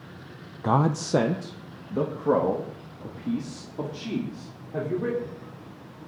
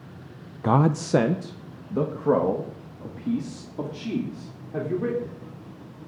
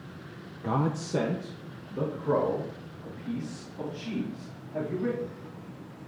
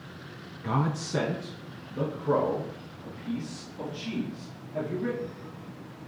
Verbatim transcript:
God sent the crow a piece of cheese. Have you written?